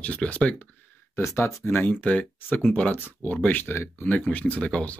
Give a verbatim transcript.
acestui aspect, testați înainte să cumpărați orbește în necunoștință de cauză.